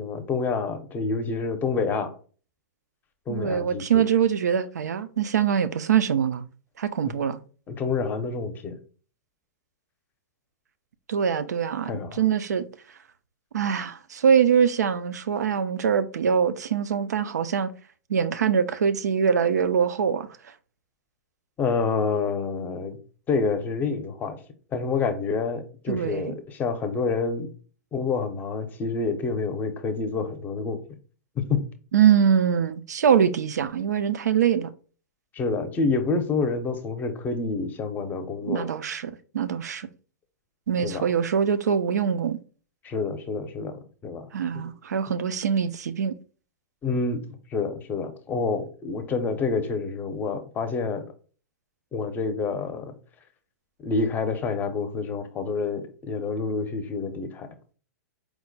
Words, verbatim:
什么东亚，这尤其是东北亚、东北对，亚我听了地区，之后就觉得，哎呀，那香港也不算什么了，太恐怖了。中日韩都这么拼，对呀，对呀，太可怕了。真的是，哎呀，所以就是想说，哎呀，我们这儿比较轻松，但好像眼看着科技越来越落后啊。呃，这个是另一个话题，但是我感觉就对，是像很多人工作很忙，其实也并没有为科技做很多的贡献。嗯，效率低下，因为人太累了。是的，就也不是所有人都从事科技相关的工那作，倒是，那倒是，没错，对吧？有时候就做无用功是的，是的，是的，对吧？啊，还有很多心理疾病。嗯，是的，是的。哦，我真的这个确实是我发现，我这个离开了上一家公司之后，好多人也都陆陆续续的离开。